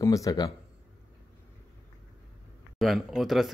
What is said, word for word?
¿Cómo está acá? Van otras